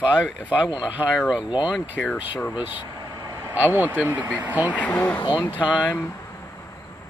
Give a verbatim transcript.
If I, if I want to hire a lawn care service, I want them to be punctual, on time,